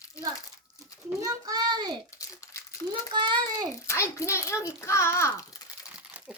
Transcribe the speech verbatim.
이거 그냥 까야 돼. 그냥 까야 돼. 아니 그냥 이렇게 까.